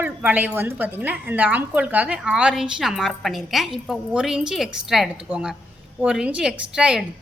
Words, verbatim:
வளைவு வந்து பார்த்திங்கன்னா இந்த ஆம்கோலுக்காக ஆறு இன்ச் நான் மார்க் பண்ணியிருக்கேன். இப்போ ஒரு இன்ச்சு எக்ஸ்ட்ரா எடுத்துக்கோங்க. ஒரு இன்ச்சு எக்ஸ்ட்ரா எடுத்து